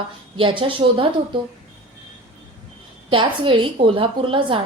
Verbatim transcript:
याच्या शोधात होतो. त्याच वेळी कोल्हापूरला जाणार